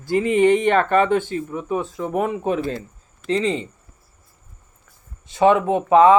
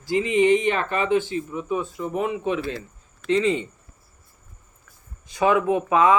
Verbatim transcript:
যিনি এই একাদশী ব্রত শ্রবণ করবেন তিনি সর্বপাপ